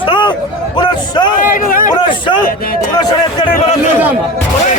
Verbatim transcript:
পুনশ্চ পুনশ্চ পুনশ্চ